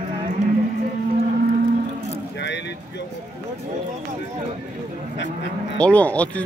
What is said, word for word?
Polvon otuz